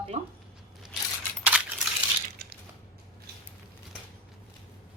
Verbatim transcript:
பார்க்கலாம்.